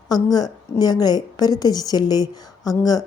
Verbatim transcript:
അങ്ങ് ഞങ്ങളെ പരിത്യജിച്ചല്ലേ? അങ്ങ്